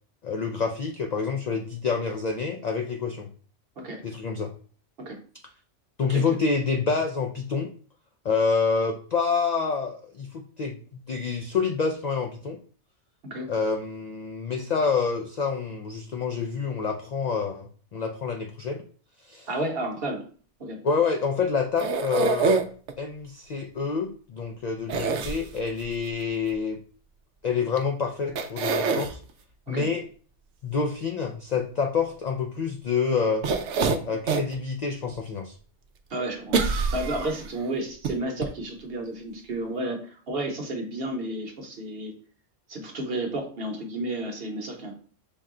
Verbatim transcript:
heu, le graphique, par exemple, sur les dix dernières années avec l'équation. OK. Des trucs comme ça. OK. Donc OK, il faut que OK. tu aies des bases en Python, heu, pas il faut que tu aies des solides bases quand même en Python. OK. Hem, mais ça, heu, ça on justement j'ai vu, on l'apprend, heu, on l'apprend l'année prochaine. Ah ouais? Ah incroyable. OK. Ouais, ouais, en fait la taf, heu, M C E, donc heu, de l'IMT, elle est elle est vraiment parfaite pour des courses, OK. mais Dauphine, ça t'apporte un peu plus de, heu heu, crédibilité, je pense, en finance. Ah ouais, je comprends. Ap après c'est ton ouais, c'est le master qui est surtout bien Dauphine, parce qu'en vrai en vrai la licence elle est bien, mais je pense c'est c'est pour t'ouvrir les portes, mais entre guillemets, heu, c'est le master qui est un